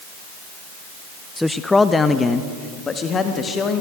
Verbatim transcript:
So she crawled down again, but she hadn't a shilling